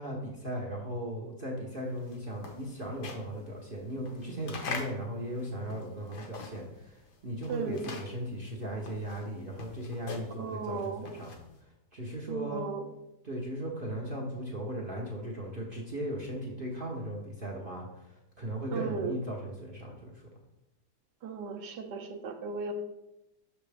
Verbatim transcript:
那比赛，然后在比赛中你想你想有更好的表现，你有你之前有训练，然后也有想要有更好的表现，你就会给自己的身体施加一些压力，然后这些压力就会造成损伤。只是说，对，只是说可能像足球或者篮球这种就直接有身体对抗的这种比赛的话，可能会更容易造成损伤，就是说。嗯，是的，是的，我也